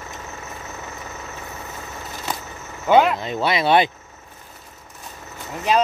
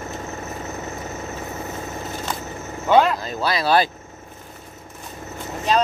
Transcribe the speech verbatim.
Ơi, quá ăn ơi.